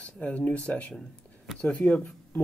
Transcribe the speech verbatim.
as new session. So if you have